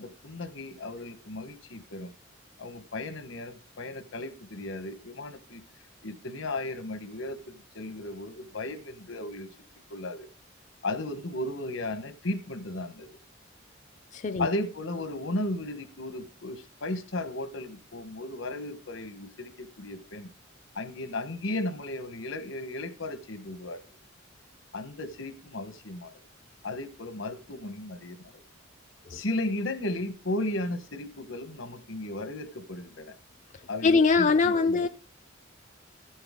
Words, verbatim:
அந்த புன்னகை அவர்களுக்கு மகிழ்ச்சியை தரும். அவங்க பயண நேரம், பயண களைப்பு தெரியாது. விமானத்தில் எத்தனையோ ஆயிரம் அடி உயரத்துக்கு செல்கிற பொழுது பயம் என்று அவர்களை சுற்றிக் கொள்ளாது. அது வந்து ஒரு வகையான ட்ரீட்மெண்ட் தான் அந்த இது. சரி. அதேபோல ஒரு உணவு விடுதிக்கு ஒரு ஐந்து ஸ்டார் ஹோட்டலுக்கு போகும்போது வரவேற்பறையில் சிரிக்கக்கூடிய பெண், அங்கே அங்கேயே நம்மளை ஒரு இளை இளைப்பாறச் செய்து விடுவார்கள். அந்த சிரிப்பும் அவசியமானது. அதேபோல மருத்துவமனையும் அதே மாதிரி. சில இடங்களில் போலியான சிரிப்புகளும் நமக்கு இங்கே வரவேற்கப்படுகின்றன. அவைகள் சரிங்க. ஆனா வந்து